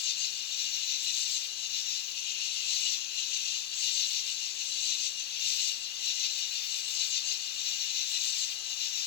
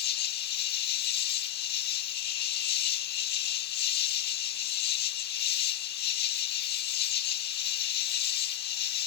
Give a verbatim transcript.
(no speech)